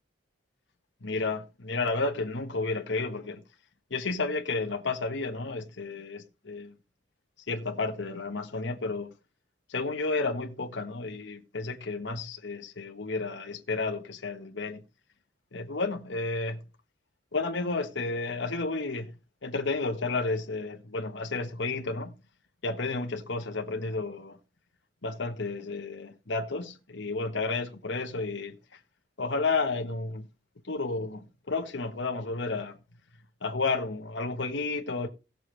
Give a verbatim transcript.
Mira, mira, la verdad que nunca hubiera creído porque yo sí sabía que en La Paz había, ¿no? Este, este, cierta parte de la Amazonía, pero según yo era muy poca, ¿no? Y pensé que más eh, se hubiera esperado que sea el Beni. Eh, bueno, eh, bueno amigo, este, ha sido muy entretenido charlar, este, bueno, hacer este jueguito, ¿no? Y he aprendido muchas cosas, he aprendido bastantes eh, datos y bueno, te agradezco por eso y ojalá en un futuro próximo podamos volver a, a jugar un- algún jueguito,